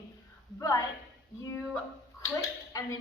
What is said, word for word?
but you click and then